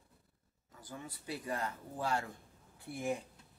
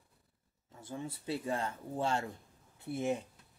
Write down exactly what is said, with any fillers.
Nós vamos pegar o aro que é